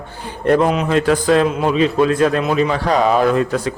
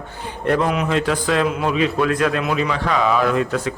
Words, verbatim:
এবং হইতেছে মুরগির কলিজা দিয়ে মুড়ি মাখা আর হইতেছে